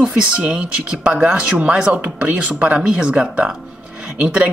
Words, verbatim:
suficiente que pagaste o mais alto preço para me resgatar. Entregue